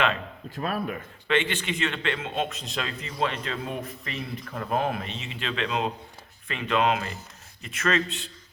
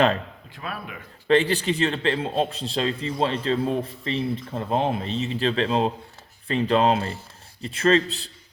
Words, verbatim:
No, the commander. But it just gives you a bit more options. So if you want to do a more themed kind of army, you can do a bit more themed army. Your troops,